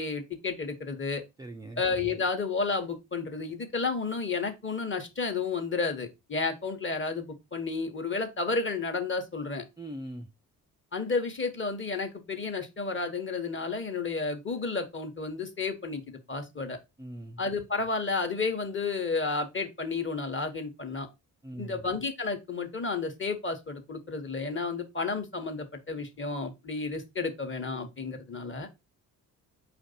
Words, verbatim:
Ticket எடுக்கிறது, சரிங்க. அ ஏதாவது ஓலா புக் பண்றது, இதுக்கெல்லாம் ஒண்ணும் எனக்கு ஒண்ணும் நஷ்டம் எதுவும் வந்துராது. என் அக்கவுண்ட்ல யாராவது புக் பண்ணி, ஒருவேள தவறுகள் நடந்தா சொல்றேன். ம், ம். அந்த விஷயத்துல வந்து எனக்கு பெரிய நஷ்டம் வராதுங்கிறதுனால, என்னுடைய Google அக்கவுண்ட் வந்து சேவ் பண்ணிக்குது பாஸ்வேர்ட. ம். அது பரவால்ல. அதுவே வந்து அப்டேட் பண்ணிரும் நான் லாகின் பண்ணா. இந்த ம். வங்கி கணக்கு மட்டும் நான் அந்த சேவ் பாஸ்வேர்ட் குடுக்குறதில்ல. ஏன்னா வந்து பணம் சம்மந்தப்பட்ட விஷயம். அப்படி ரிஸ்க் எடுக்க வேணாம் அப்படிங்கிறதுனால.